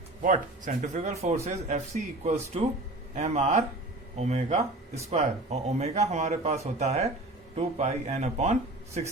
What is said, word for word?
what? Centrifugal force is F C equals to M R omega square, और omega हमारे पास होता है to pi n upon sixty.